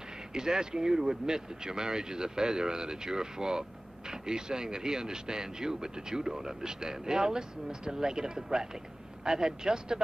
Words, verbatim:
He's asking you to admit that your marriage is a failure and that it's your fault. He's saying that he understands you, but that you don't understand him. Now listen, Mister Leggett of the Graphic. I've had just about